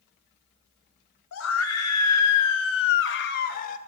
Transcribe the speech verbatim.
(no speech)